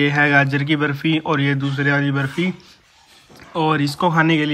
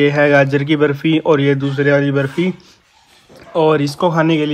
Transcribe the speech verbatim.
ये है गाजर की बर्फ़ी और ये दूसरे वाली बर्फ़ी। और इसको खाने के लिए